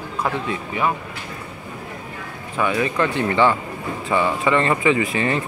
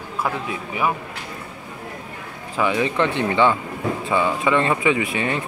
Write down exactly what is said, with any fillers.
카드도 있고요. 자, 여기까지입니다. 자, 촬영에 협조해 주신